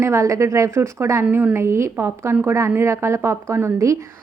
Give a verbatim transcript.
వాళ్ళ దగ్గర dry fruits కూడా అన్నీ ఉన్నాయి, పాప్కార్న్ కూడా అన్ని రకాల పాప్కార్న్ ఉంది.